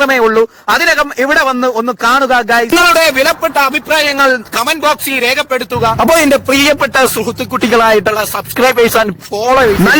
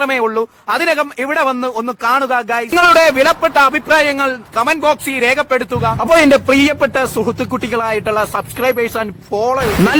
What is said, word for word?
മാത്രമേ ഉള്ളൂ. അതിനകം ഇവിടെ വന്ന് ഒന്ന് കാണുക ഗൈസ്. നിങ്ങളുടെ വിലപ്പെട്ട അഭിപ്രായങ്ങൾ കമന്റ് ബോക്സിൽ രേഖപ്പെടുത്തുക. അപ്പോൾ എന്റെ പ്രിയപ്പെട്ട സുഹൃത്തുക്കുട്ടികളായിട്ടുള്ള സബ്സ്ക്രൈബേഴ്സ് ആൻഡ് ഫോളോവേഴ്സ്